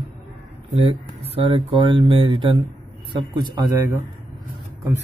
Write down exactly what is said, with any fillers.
सारे कॉइल में रिटर्न सब कुछ आ जाएगा।